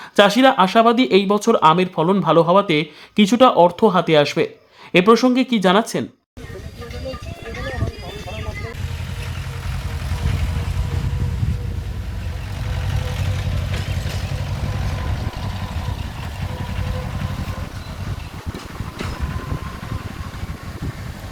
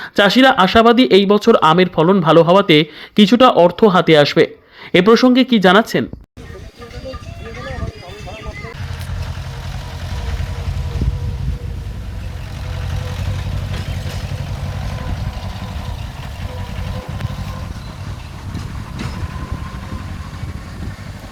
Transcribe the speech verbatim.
চাষিরা আশাবাদী এই বছর আমের ফলন ভালো হওয়াতে কিছুটা অর্থ হাতে আসবে। এ প্রসঙ্গে কি জানাচ্ছেন?